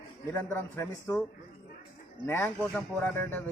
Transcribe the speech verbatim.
నిరంతరం శ్రమిస్తూ న్యాయం కోసం పోరాడే